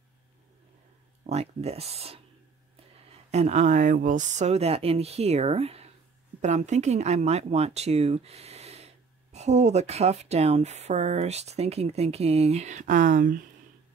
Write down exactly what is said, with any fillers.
like this. And I will sew that in here, but I'm thinking I might want to pull the cuff down first, thinking, thinking, um,